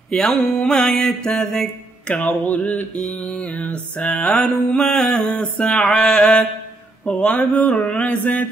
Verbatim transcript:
يوم يتذكر الإنسان ما سعى وبرزت